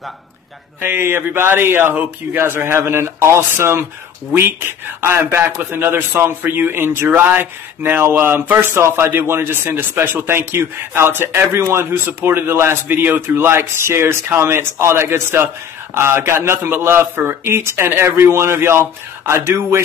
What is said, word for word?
Hey everybody, I hope you guys are having an awesome week. I am back with another song for you in July. Now, um, first off, I did want to just send a special thank you out to everyone who supported the last video through likes, shares, comments, all that good stuff. I uh, got nothing but love for each and every one of y'all. I do wish